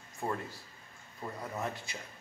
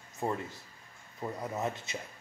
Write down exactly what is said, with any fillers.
forties. forty, I don't have to check.